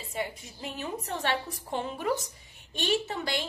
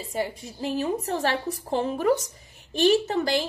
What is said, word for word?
certo? Nenhum de seus arcos côngruos e também